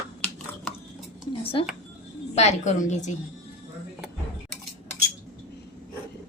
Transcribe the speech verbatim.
असं बारीक करून घ्यायचं.